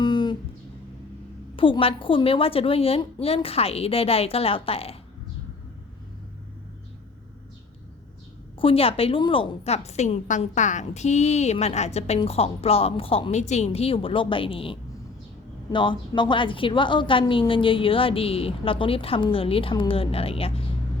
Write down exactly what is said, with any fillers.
ผูกมัดคุณไม่ว่าจะด้วยเงื่อนเงื่อนไขใดๆก็แล้วแต่คุณอย่าไปลุ่มหลงกับสิ่งต่างๆที่มันอาจจะเป็นของปลอมของไม่จริงที่อยู่บนโลกใบนี้เนาะบางคนอาจจะคิดว่าเออการมีเงินเยอะๆดีเราต้องรีบทำเงินรีบทำเงินอะไรเงี้ย